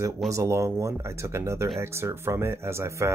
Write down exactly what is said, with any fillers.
It was a long one. I took another excerpt from it as I found